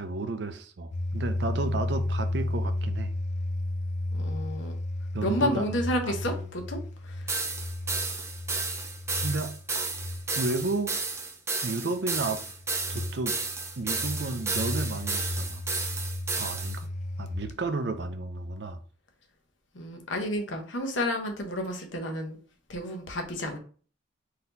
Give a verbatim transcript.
모르겠어. 근데 나도 나도 밥일 것 같긴 해. 어... 면만 나... 먹는 사람도 있어? 보통? 근데 외국, 유럽이나 저쪽 미국은 면을 많이 먹잖아. 아 아닌가? 아 밀가루를 많이 먹는구나. 음, 아니 그러니까 한국 사람한테 물어봤을 때 나는 대부분 밥이지 않아.